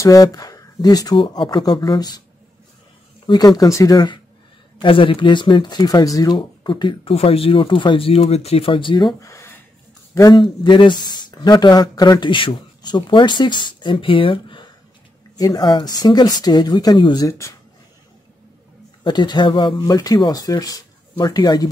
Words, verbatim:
swap these two optocouplers, we can consider as a replacement three fifty to two fifty, two fifty with three fifty when there is not a current issue. So zero point six ampere in a single stage we can use it, but it have a multi MOSFETs, multi I G